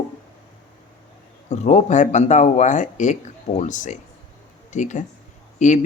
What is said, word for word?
रोप है बंधा हुआ है एक पोल से, ठीक है। ए